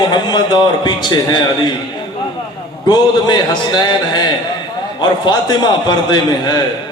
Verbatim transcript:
मोहम्मद और पीछे हैं अली, गोद में हसनैन है और फातिमा पर्दे में है।